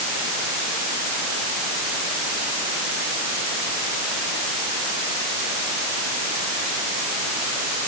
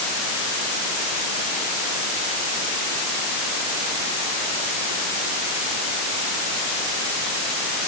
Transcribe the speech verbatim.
(no speech)